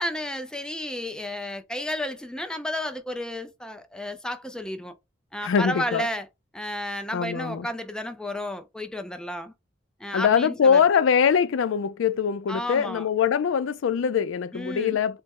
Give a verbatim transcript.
நானு சரி அ கை, கால் வலிச்சதுன்னா நம்ப தான் அதுக்கு ஒரு சா அ சாக்கு சொல்லிருவோம். அ கண்டிப்பா. பரவால்ல, அ நம்ப இன்னும் ஆமாமா. உட்காந்துட்டு தானே போறோம், போயிட்டு வந்துரலாம். அ அதாவது அப்படின்னு போற சொல்லறது. வேலைக்கு நம்ம முக்கியத்துவம் குடுத்து, ஆமா. நம்ம உடம்பு வந்து சொல்லுது, எனக்கு ம். முடியல.